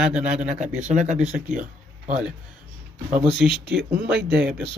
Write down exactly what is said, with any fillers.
Nada, nada na cabeça. Olha a cabeça aqui, ó. Olha. Pra vocês terem uma ideia, pessoal.